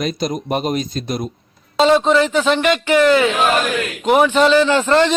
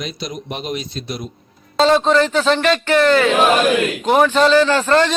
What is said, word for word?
ರೈತರು ಭಾಗವಹಿಸಿದ್ದರು. ತಾಲೂಕು ರೈತ ಸಂಘಕ್ಕೆ ಕೋಣಸಾಲೆ ನಸರಾಜ್